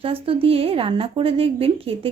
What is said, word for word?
আস্তে দিয়ে রান্না করে দেখবেন খেতে